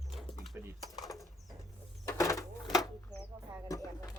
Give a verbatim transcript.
สิ่งประดิษฐ์โอ้ที่แท้ก็พากันแอบมาท